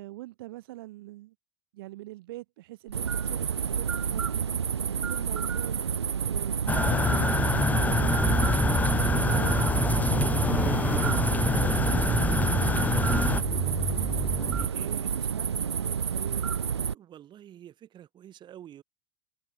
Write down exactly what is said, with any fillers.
وأنت مثلًا يعني من البيت بحيث إن أنت تشارك الأمور أكتر، تكون موجود آآ في البيت آآ آآ عيش معاك الأمور بسلام. والله هي فكرة كويسة أوي.